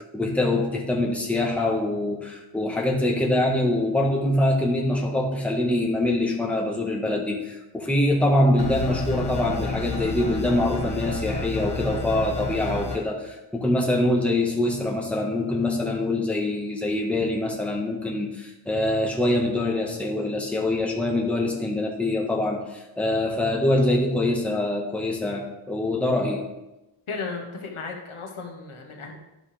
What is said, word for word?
وبت- وبتهتم بالسياحه و... وحاجات زي كده يعني، وبرضه يكون فيها كميه نشاطات تخليني ما ملش وانا بزور البلد دي. وفي طبعا بلدان مشهوره طبعا بالحاجات زي دي، بلدان معروفه ان هي سياحيه وكده وفيها طبيعه وكده. ممكن مثلا نقول زي سويسرا مثلا، ممكن مثلا نقول زي زي بالي مثلا، ممكن آه، شويه من الدول الآسيوية الآسيوية، شويه من الدول الاسكندنافيه طبعا. آه، فدول زي دي كويسه كويسه يعني، وده رأيي. فعلا انا متفق معاك. انا اصلا من أهل